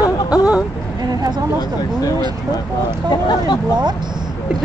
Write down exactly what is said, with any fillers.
Uh-huh. And it has almost a bluish purple color in blocks.